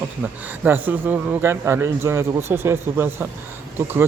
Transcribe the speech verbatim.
없습니다. 나 스스로가 나를 인정해주고 소수의 수반 또 그것